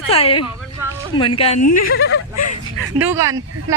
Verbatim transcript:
ใส่เหมือนกันดูก่อน